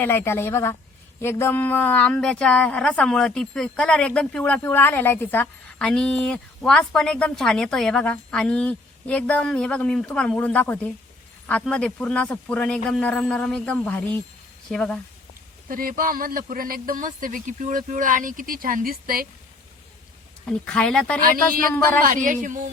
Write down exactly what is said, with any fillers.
त्याला हे बघा एकदम आंब्याच्या रसामुळे ती कलर एकदम पिवळा पिवळा आलेला आहे तिचा आणि वास पण एकदम छान येतोय हे बघा. आणि एकदम हे बघा मी तुम्हाला मोडून दाखवते आतमध्ये पूर्ण असं पुरण एकदम नरम नरम एकदम भारी हे बघा. तर हे पहा मधलं पुरण एकदम मस्त पैकी पिवळं पिवळं आणि किती छान दिसतंय आणि खायला तर एकच नंबर आहे.